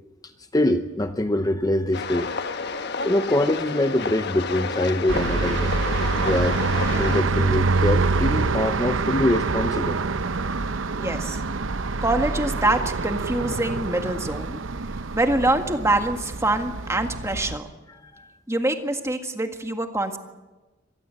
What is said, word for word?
Still, nothing will replace these days. You know, college is like a bridge between childhood and adulthood, where you get to be carefree or not fully responsible. Yes, college is that confusing middle zone where you learn to balance fun and pressure. You make mistakes with fewer consequences